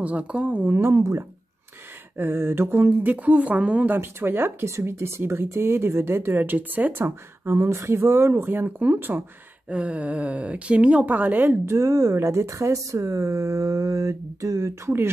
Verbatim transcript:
dans un camp au Namboula. Euh, donc on y découvre un monde impitoyable qui est celui des célébrités, des vedettes, de la jet set, un monde frivole où rien ne compte, euh, qui est mis en parallèle de la détresse euh, de tous les gens